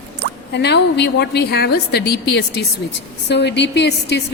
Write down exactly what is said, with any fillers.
And now we what we have is the D P S T switch. So a D P S T switch